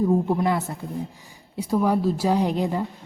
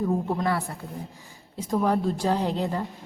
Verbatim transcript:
ਰੂਪ ਬਣਾ ਸਕਦੇ ਹਾਂ। ਇਸ ਤੋਂ ਬਾਅਦ ਦੂਜਾ ਹੈਗਾ ਇਹਦਾ